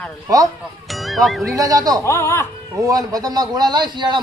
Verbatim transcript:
હો તો ભૂલી ના જાતો. હા હા હું બદામના ગોળા લાવી શિયાળા